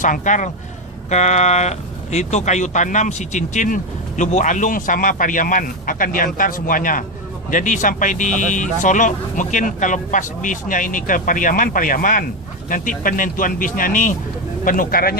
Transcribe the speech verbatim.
Sangkar ke itu kayu tanam, si cincin, Lubuk Alung sama Pariaman akan diantar semuanya. Jadi sampai di Solo mungkin kalau pas bisnya ini ke Pariaman, Pariaman. Nanti penentuan bisnya nih penukarannya